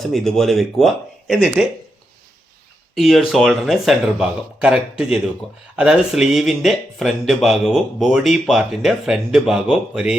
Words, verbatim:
ഇതുപോലെ വെക്കുക. എന്നിട്ട് ഈ ഒരു ഷോൾഡറിൻ്റെ സെൻറ്റർ ഭാഗം കറക്റ്റ് ചെയ്ത് വെക്കുക. അതായത് സ്ലീവിൻ്റെ ഫ്രണ്ട് ഭാഗവും ബോഡി പാർട്ടിൻ്റെ ഫ്രണ്ട് ഭാഗവും ഒരേ